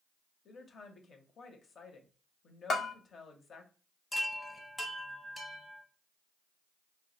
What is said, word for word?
Dinner time became quite exciting, when no one could tell exactly